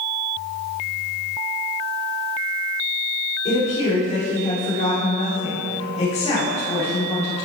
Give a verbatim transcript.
It appeared that he had forgotten nothing except what he wanted to